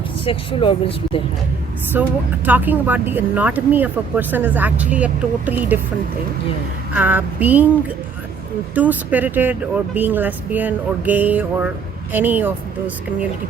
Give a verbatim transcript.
sexual organism they have. So talking about the anatomy of a person is actually a totally different thing. Yeah. Uh, being two-spirited or being lesbian or gay or any of those community